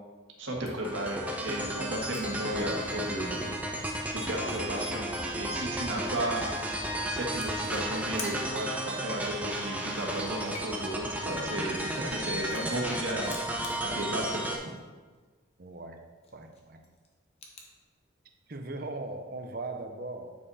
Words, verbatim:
Só te preparer et commencer mon programme pour le super préparation. Et si tu n'as pas cette motivation bien tu t'abandonnes en cours, c'est un bon moyen de passer. Ouais, ouais, ouais. Tu veux, on, on va d'abord